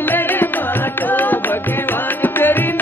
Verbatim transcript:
मेरे बाटो भगवान तेरी